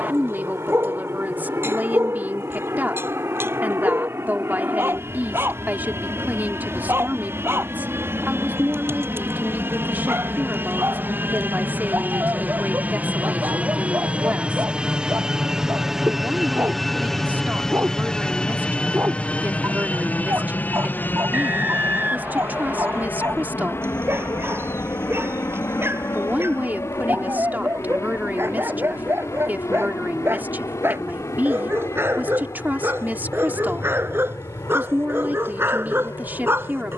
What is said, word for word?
only hope of deliverance lay in being picked up, and that, though by heading east I should be clinging to the stormy parts, I was more likely to meet with the ship hereabouts than by sailing into the great desolation of the northwest. For one moment we could stop murdering mischief, if murdering mischief it might be, was to trust Miss Crystal. The one way of putting a stop to murdering mischief, if murdering mischief it might be, was to trust Miss Crystal, was more likely to meet with the ship hereabouts.